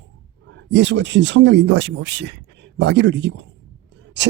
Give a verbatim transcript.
예수가 주신 성령 인도하심 없이 마귀를 이기고